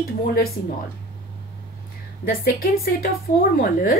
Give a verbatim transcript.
molars in all. The second set of four molars